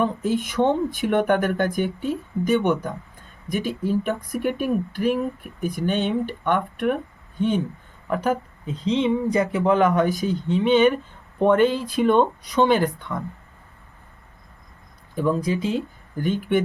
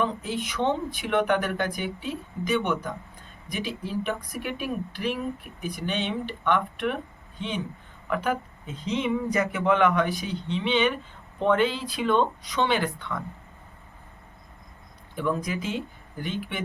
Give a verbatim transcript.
এবং এই সোম ছিল তাদের কাছে একটি দেবতা, যেটি ইনটক্সিকেটিং drink is named after him, অর্থাৎ হিম যাকে বলা হয় সেই হিমের পরেই ছিল সোমের স্থান, এবং যেটি ঋগ্বেদ